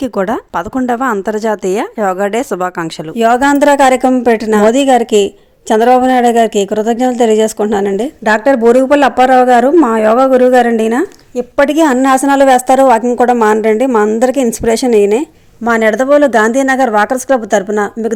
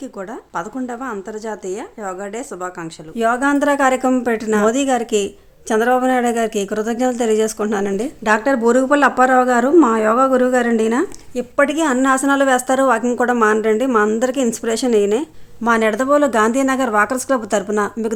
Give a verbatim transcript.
కూడా పదకొండవ అంతర్జాతీయ యోగా డే శుభాకాంక్షలు. యోగాంధ్ర కార్యక్రమం పెట్టిన మోదీ గారికి, చంద్రబాబు నాయుడు గారికి కృతజ్ఞతలు తెలియజేసుకుంటున్నానండి. డాక్టర్ బూరుగుపల్లి అప్పారావు గారు మా యోగా గురువు గారండి. ఈయన ఇప్పటికీ అన్ని ఆసనాలు వేస్తారు, వాకింగ్ కూడా మానరండి. మా అందరికీ ఇన్స్పిరేషన్ ఈయనే. మా నిడదవోలు గాంధీనగర్ వాకర్స్ క్లబ్ తరపున మీకు